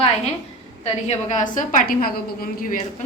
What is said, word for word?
आहे. तर हे बघा असं पाठीमागं बघून घेऊयात आपण.